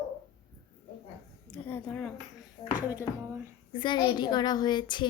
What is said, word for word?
দাঁড়া ছবিটা আমার রেডি করা হয়েছে।